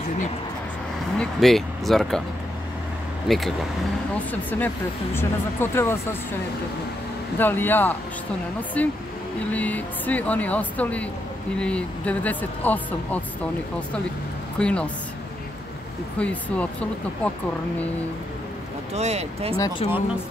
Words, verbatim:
Vi, Zorka? Nikako. Osjećam se neprijatno, više ne znam ko treba se osjeća neprijatno. Da li ja što ne nosim, ili svi oni ostali, ili devedeset osam posto onih ostalih koji nose. I koji su apsolutno pokorni. A to je test pokornosti?